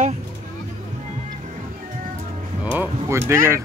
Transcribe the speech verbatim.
Oh, pwede ka.